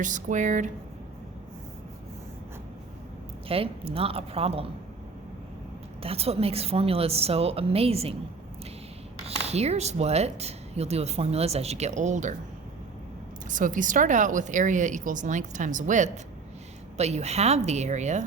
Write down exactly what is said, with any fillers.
squared. Okay, not a problem. That's what makes formulas so amazing. Here's what you'll do with formulas as you get older. So if you start out with area equals length times width, but you have the area,